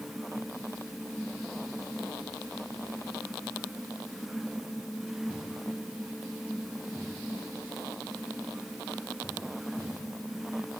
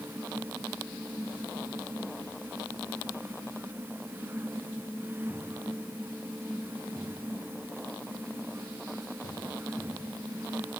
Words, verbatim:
(no speech)